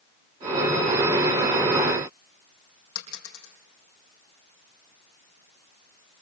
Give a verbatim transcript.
(no speech)